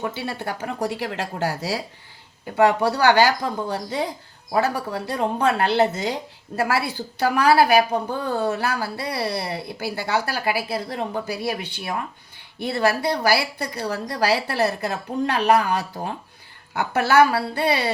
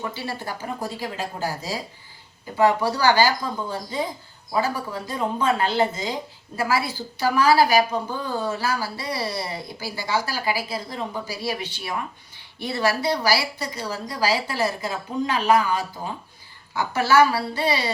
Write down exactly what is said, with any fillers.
கொட்டினதுக்கு அப்புறம் கொதிக்க விடக்கூடாது. இப்போ பொதுவாக வேப்பம்பு வந்து உடம்புக்கு வந்து ரொம்ப நல்லது. இந்த மாதிரி சுத்தமான வேப்பம்புலாம் வந்து இப்போ இந்த காலத்தில் கிடைக்கிறது ரொம்ப பெரிய விஷயம். இது வந்து வயத்துக்கு வந்து வயத்தில் இருக்கிற புண்ணெல்லாம் ஆற்றும். அப்போல்லாம் வந்து